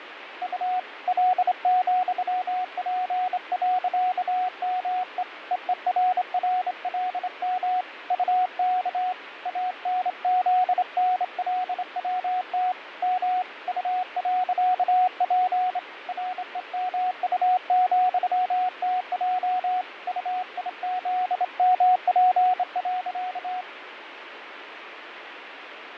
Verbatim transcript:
(no speech)